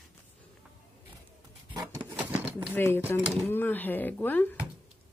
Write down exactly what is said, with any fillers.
Veio também uma régua.